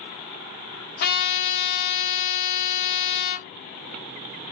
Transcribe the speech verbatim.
(no speech)